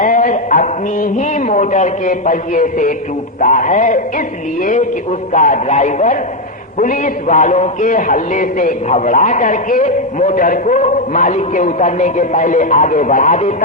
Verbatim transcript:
पैर अपनी ही मोटर के पहिए से टूटता है, इसलिए कि उसका ड्राइवर पुलिस वालों के हल्ले से घबरा करके मोटर को मालिक के उतरने के पहले आगे बढ़ा देता